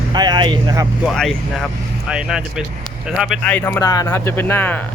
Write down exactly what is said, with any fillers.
ไอไอนะครับตัวไอนะครับไอน่าจะเป็นแต่ถ้าเป็นไอธรรมดานะครับจะเป็นหน้า